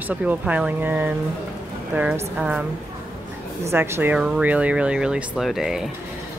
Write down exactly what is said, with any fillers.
Still people piling in. There's um, this is actually a really, really, really slow day.